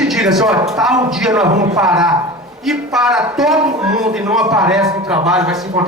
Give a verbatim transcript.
Diga assim, olha, tal dia nós vamos parar. E para todo mundo e não aparece no trabalho, vai se encontrar.